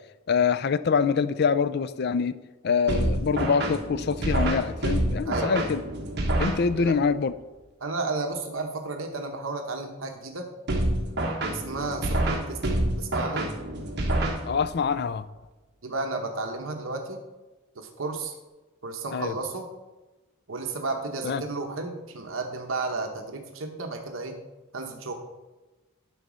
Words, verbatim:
آه، حاجات تبع المجال بتاعي برضو، بس يعني آه، برضو باخد كورسات فيها واحد فاهم يعني سهل كده. انت ايه الدنيا معاك برضو؟ انا انا بص بقى الفتره ديت انا بحاول اتعلم حاجه جديده اسمها سوفت تيستنج، تسمع عنها؟ اه اسمع عنها اه. يبقى انا بتعلمها دلوقتي، كنت في كورس ولسه ايوه مخلصه، ولسه بقى ابتدي اذاكر تمام. له حلو عشان اقدم بقى على تدريب في شركه، بعد كده ايه انزل شغل.